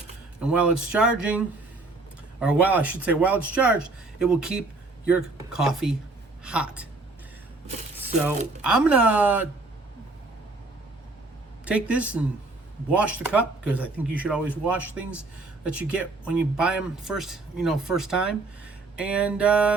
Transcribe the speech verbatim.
And while it's charging, or while I should say while it's charged, it will keep your coffee hot. So I'm gonna take this and wash the cup, because I think you should always wash things that you get when you buy them first, you know, first time. And uh,